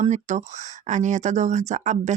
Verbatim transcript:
निघतो आणि आता दोघांचा अभ्यास